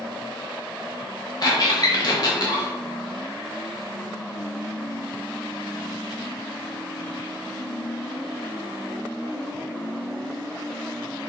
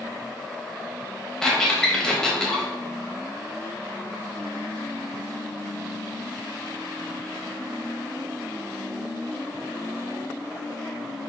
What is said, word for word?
(no speech)